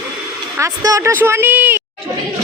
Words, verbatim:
আস্তে ওঠো সোয়ানি।